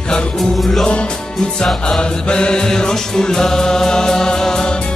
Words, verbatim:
קראו לו, הוא צעד בראש כולם.